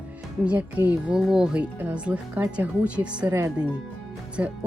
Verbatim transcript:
м'який, вологий, злегка тягучий всередині. Це